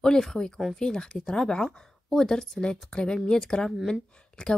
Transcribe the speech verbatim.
ولي فخو يكون فيه لخديت رابعة ودرت هنايا تقريبا مية غرام من الكاوكاو